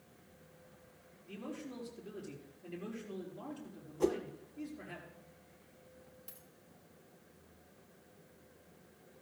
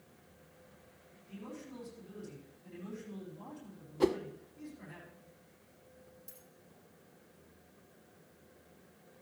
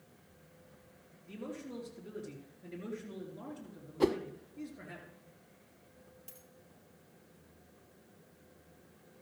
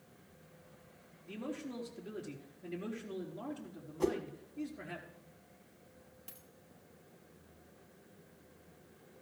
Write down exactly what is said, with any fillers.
The emotional stability and emotional enlargement of the mind is perhaps